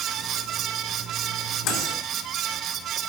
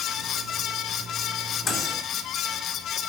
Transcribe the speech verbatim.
(no speech)